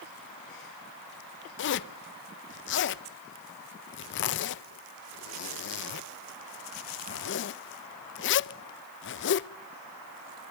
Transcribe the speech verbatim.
(no speech)